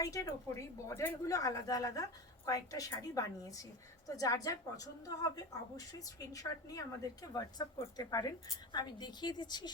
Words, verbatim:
শাড়িটার ওপরেই বর্ডারগুলো আলাদা আলাদা কয়েকটা শাড়ি বানিয়েছি। তো যার যার পছন্দ হবে অবশ্যই স্ক্রিনশট নিয়ে আমাদেরকে হোয়াটসঅ্যাপ করতে পারেন। আমি দেখিয়ে দিচ্ছি